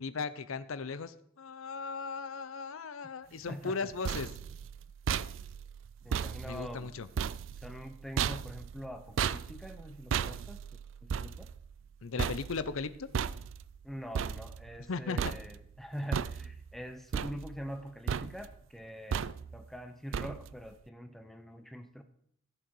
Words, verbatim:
Pipa que canta a lo lejos. Y son puras voces. Me, me gusta mucho. Son técnicas, por ejemplo, apocalípticas, no sé si lo conozcas. ¿De la película Apocalipto? No, no, es, eh, es un grupo que se llama Apocalíptica, que tocan sí rock, pero tienen también mucho instrumento.